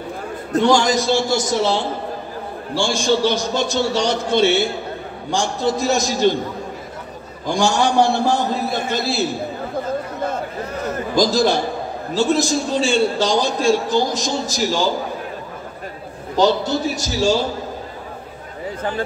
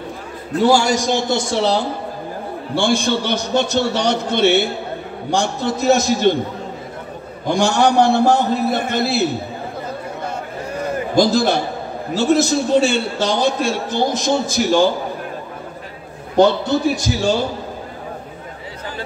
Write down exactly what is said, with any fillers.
নূহ আলাইহিস সালাম নয়শো দশ বছর দাওয়াত করে মাত্র তিরাশি জন। বন্ধুরা, নবী রাসূলগণের দাওয়াতের কৌশল ছিল, পদ্ধতি ছিল